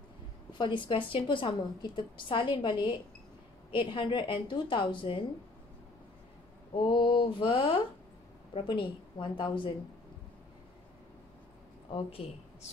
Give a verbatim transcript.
For this question pun sama. Kita salin balik eight hundred two thousand over berapa ni? one thousand. Okay.